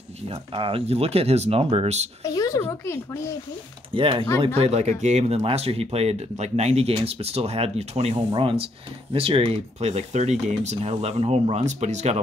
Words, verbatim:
Yeah, uh, you look at his numbers. He was a rookie in twenty eighteen. Yeah, he only played like a game, and then last year he played like ninety games, but still had you know, twenty home runs. And this year he played like thirty games and had eleven home runs, but he's got a